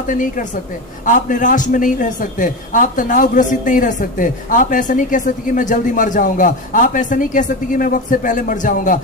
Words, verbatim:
नहीं कर सकते, आप निराश में नहीं रह सकते, आप तनावग्रसित नहीं रह सकते, आप ऐसा नहीं कह सकते कि मैं जल्दी मर जाऊंगा, आप ऐसा नहीं कह सकते कि मैं वक्त से पहले मर जाऊंगा।